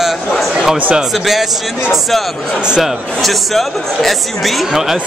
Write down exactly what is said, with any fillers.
Uh, oh, sub. Sebastian, sub. Sub. Just sub? S U B? No, S